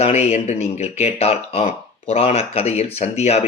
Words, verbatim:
தானே என்று நீங்கள் கேட்டால் ஆம். புராண கதையில் சந்தியாவின்